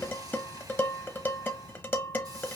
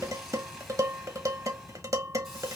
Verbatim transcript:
(no speech)